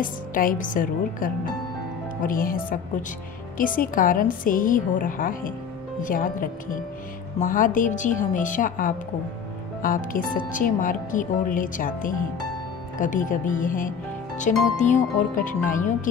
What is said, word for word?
इस टाइप ज़रूर करना। और यह सब कुछ किसी कारण से ही हो रहा है। याद रखें, महादेव जी हमेशा आपको आपके सच्चे मार्ग की ओर ले जाते हैं। कभी कभी यह चुनौतियों और कठिनाइयों की